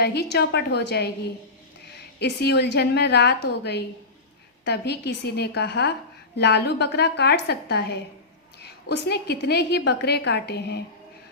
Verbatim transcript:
ही चौपट हो जाएगी। इसी उलझन में रात हो गई। तभी किसी ने कहा, लालू बकरा काट सकता है। उसने कितने ही बकरे काटे हैं,